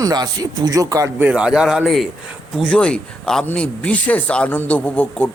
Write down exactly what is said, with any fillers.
রাশি পুজো কাটবে রাজার হালে। পুজোয় আপনি বিশেষ আনন্দ উপভোগ করতে